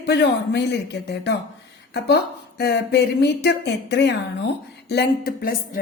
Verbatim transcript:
ഇപ്പോഴും ഓർമ്മയിലിരിക്കട്ടെ കേട്ടോ. അപ്പോൾ പെരിമീറ്റർ എത്രയാണോ ലെങ്ത് പ്ലസ്